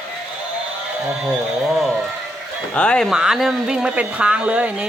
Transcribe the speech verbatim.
โอ้โหเอ้ยหมาเนี่ยมันวิ่งไม่เป็นทางเลยนี่